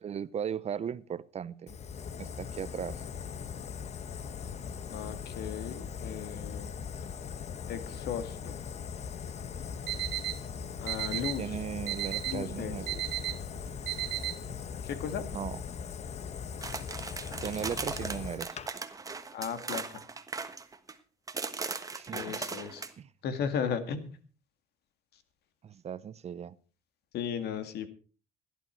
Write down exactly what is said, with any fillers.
Entonces voy a dibujar lo importante. Está aquí atrás. Ok. eh, exhausto. Ah, No luz. tiene letras ni Luces. números. ¿Qué cosa? No, tiene letras y números. Ah, placa. Eso, eso. Está sencilla. Sí, no, sí.